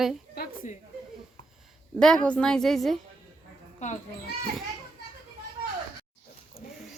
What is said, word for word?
দেখোস নাই যে যে